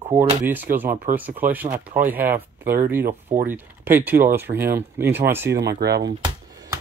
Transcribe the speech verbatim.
quarter. These goes in my personal collection. I probably have thirty to forty. I paid two dollars for him. Anytime I see them, I grab them.